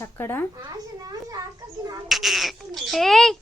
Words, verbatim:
అక్కడ